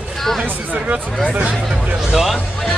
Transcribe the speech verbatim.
Если сорвется, ты знаешь, что это делать. Да?